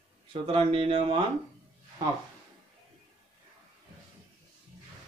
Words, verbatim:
সুতরাং নির্ণয়মান হাফ।